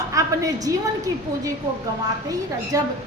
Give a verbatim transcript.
अपने जीवन की पूंजी को गंवाते ही रह जब